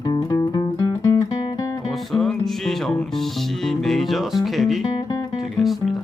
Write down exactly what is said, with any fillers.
이것은 G 형 C 메이저 스케일이 되겠습니다.